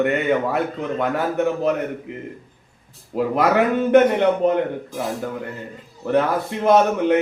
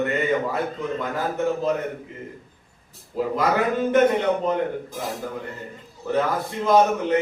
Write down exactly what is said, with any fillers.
என் வாழ்க்கை ஒரு வனாந்தரம் போல இருக்கு, ஒரு வறண்ட நிலம் போல இருக்கு ஆண்டவரே, ஒரு ஆசீர்வாதம் இல்லை.